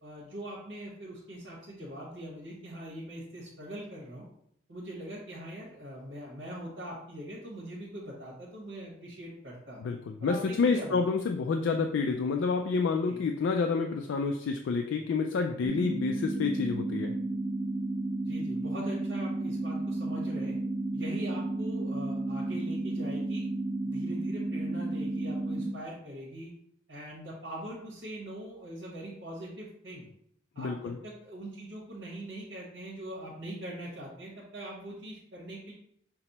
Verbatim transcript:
अ, जो आपने फिर उसके हिसाब से जवाब दिया मुझे कि हाँ, ये मैं इससे स्ट्रगल कर रहा हूँ, तो मुझे लगा कि हाँ यार, अ, मैं मैं होता आपकी जगह तो मुझे भी कोई बताता तो मैं एप्रिशिएट करता। बिल्कुल, और मैं आपने सच में इस किया वो। प्रॉब्लम से बहुत ज़्यादा पीड़ित हूँ। मतलब आप ये मान लो जी, कि इतना ज़्यादा मैं परेशान हूँ इस चीज़ को लेके कि मेरे साथ डेली बेसिस पे ये चीज़ होती है। जी, जी, बहुत अच्छा आप इस बात को समझ रहे हैं। यही आपको अ, आगे लेके जाएगी, धीरे-धीरे प्रेरणा देगी, आपको इंस्पायर करेगी। एंड द पावर टू से no is a very positive thing. आप जब बिल्कुल, तक उन चीज़ों को नहीं, नहीं कहते हैं जो आप नहीं करना चाहते हैं, तब तक आप वो चीज़ करने के